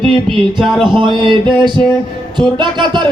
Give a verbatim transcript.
বিচার হয় দেশে চোর ডাকাতের